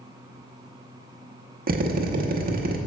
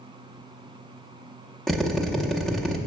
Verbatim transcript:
(no speech)